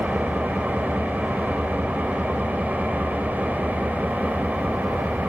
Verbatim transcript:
(no speech)